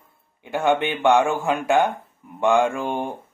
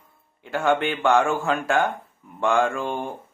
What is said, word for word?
এটা হবে বারো ঘন্টা, বারো